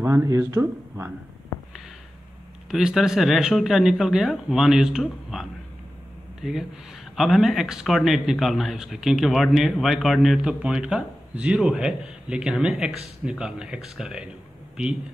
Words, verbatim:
One is to one. तो इस तरह से रेशो क्या निकल गया, वन इज टू वन। ठीक है, अब हमें एक्स कोऑर्डिनेट निकालना है उसका, क्योंकि वाई कोऑर्डिनेट तो पॉइंट का जीरो है, लेकिन हमें एक्स निकालना है, एक्स का वैल्यू पी